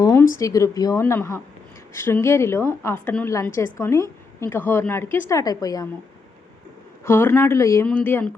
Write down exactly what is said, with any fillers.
ఓం శ్రీ గురుభ్యో నమః. శృంగేరిలో afternoon lunch చేసుకొని ఇంకా హోర్నాడుకి స్టార్ట్ అయిపోయాము. హోర్నాడులో ఏముంది అనుకు